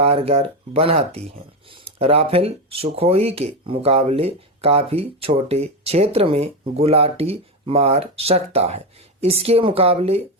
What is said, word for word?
कारगर बनाती हैं। राफेल सुखोई के मुकाबले काफ़ी छोटे क्षेत्र में गुलाटी मार सकता है। इसके मुकाबले